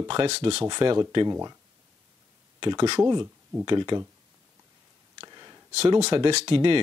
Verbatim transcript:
presse de s'en faire témoin. Quelque chose ou quelqu'un? Selon sa destinée,